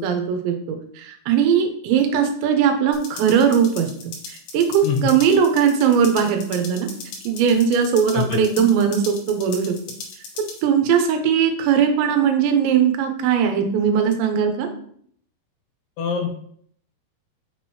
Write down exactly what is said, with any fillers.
चालतो-फिरतो आणि एक असतं जे आपलं खरं रूप असतं. ते खूप हं, हं. कमी लोकांसमोर बाहेर पडतं ना, की ज्यांच्यासोबत आपण अगदीच. एकदम मनसोक्त बोलू शकतो. तर तुमच्यासाठी खरेपणा म्हणजे नेमका काय आहे? तुम्ही मला सांगाल का? अ